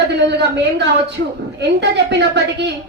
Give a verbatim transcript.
మేము కావచ్చు ఎంత చెప్పినప్పటికీ